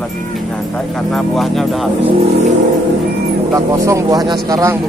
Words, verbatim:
Lagi nyantai karena buahnya udah habis, udah kosong buahnya sekarang.